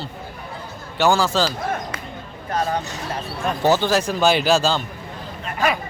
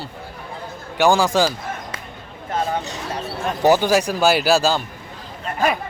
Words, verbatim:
কেমন আছেন? কত চাইছেন ভাই এটা দাম?